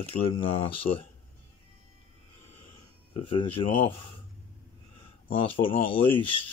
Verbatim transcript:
Slim nicely. But finishing off, last but not least,